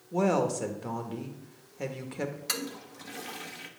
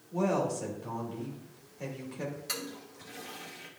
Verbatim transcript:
"Well," said Dombey, "have you kept